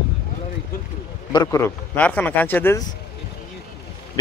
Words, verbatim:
bir krug. Narxini qancha dedingiz?